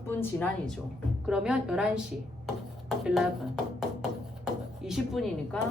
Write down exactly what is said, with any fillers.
분 지난이죠. 그러면 열한 시, 십일, 이십 분이니까